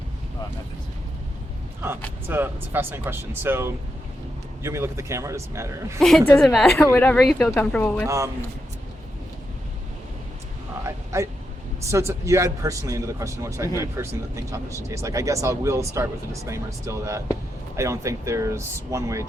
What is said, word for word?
uh, methods? Huh, it's a, it's a fascinating question. So, you want me to look at the camera? Does it matter? It doesn't matter, whatever you feel comfortable with. Um, I, I, so it's a, you add personally into the question, which mm-hmm. I, I personally think chocolate should taste like. I guess I will start with a disclaimer still that I don't think there's one way